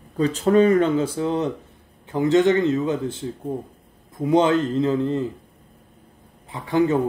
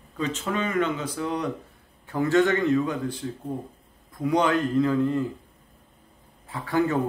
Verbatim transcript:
그 초능력이라는 것은 경제적인 이유가 될 수 있고 부모와의 인연이 박한 경우